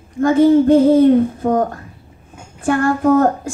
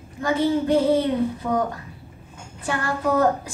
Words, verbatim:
Maging behave po. Tsaka po,